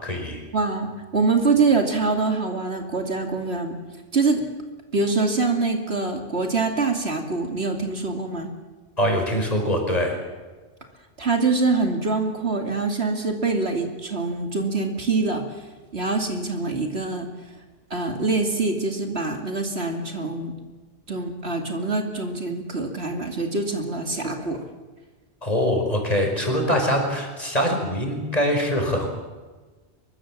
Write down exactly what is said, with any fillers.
可以。哇，我们附近有超多好玩的国家公园，就是比如说像那个国家大峡谷，你有听说过吗？哦，有听说过，对。它就是很壮阔，然后像是被雷从中间劈了，然后形成了一个呃裂隙，就是把那个山从中呃从那个中间隔开嘛，所以就成了峡谷。哦，OK，除了大峡峡谷应该是很